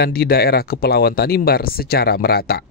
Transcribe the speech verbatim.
di daerah Kepulauan Tanimbar secara merata.